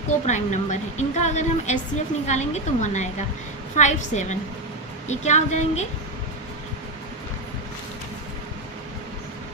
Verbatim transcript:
को prime number है, इनका अगर हम एच सी एफ निकालेंगे तो वन आएगा। फाइव सेवन ये क्या हो जाएंगे,